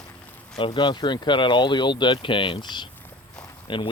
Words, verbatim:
I've gone through and cut out all the old dead canes.